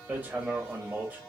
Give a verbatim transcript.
the channel on mulch